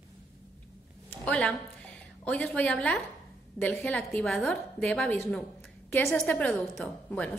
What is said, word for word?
Hola, hoy os voy a hablar del gel activador de Eva Vishnu. ¿Qué es este producto? Bueno,